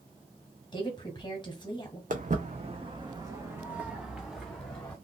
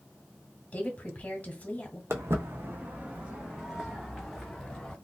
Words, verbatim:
David prepared to flee at once.